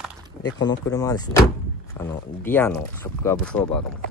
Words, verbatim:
で、この車はですね、あの、ディアのショックアブソーバーがも